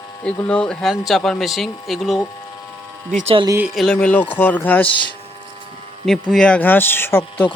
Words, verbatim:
এগুলো হ্যান্ড চাপার মেশিন। এগুলো বিচালি, এলোমেলো খড় ঘাস, নিপুয়া ঘাস, শক্ত